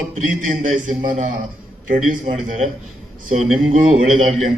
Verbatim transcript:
ಪ್ರೀತಿಯಿಂದ ಈ ಸಿನಿಮಾನ ಪ್ರೊಡ್ಯೂಸ್ ಮಾಡಿದ್ದಾರೆ. ಸೊ ನಿಮಗೂ ಒಳ್ಳೇದಾಗ್ಲಿ ಅಂತ